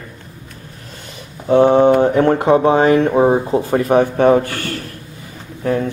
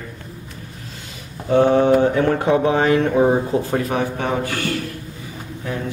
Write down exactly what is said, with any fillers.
Uh, M one carbine or Colt forty-five pouch, and